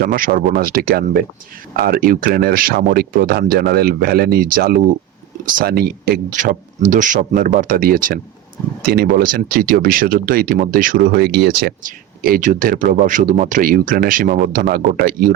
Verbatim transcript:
জন্য সর্বনাশ ডেকে আনবে। আর ইউক্রেনের সামরিক প্রধান জেনারেল ভ্যালেনি জালুসানি এক দুঃস্বপ্নের বার্তা দিয়েছেন। তিনি বলেছেন, তৃতীয় বিশ্বযুদ্ধ ইতিমধ্যেই শুরু হয়ে গিয়েছে। এই যুদ্ধের প্রভাব শুধুমাত্র ইউক্রেনে সীমাবদ্ধ না, গোটা ইউরোপ